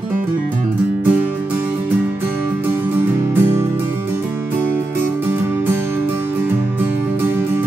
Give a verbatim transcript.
(no speech)